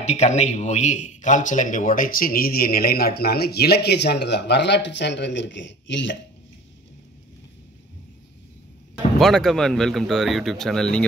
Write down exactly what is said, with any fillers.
கண்ணகி போய் கால் சிலம்பை உடைச்சு நீதியை நிலைநாட்டினான்னு இலக்கிய சான்று தான். வரலாற்று சான்று எங்க இருக்கு? இல்லை. வணக்கம் and welcome to our YouTube channel. நீங்க